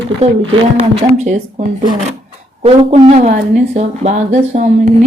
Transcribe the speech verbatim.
విజయవంతం చేసుకుంటూ కోరుకున్న వారిని భాగస్వామిని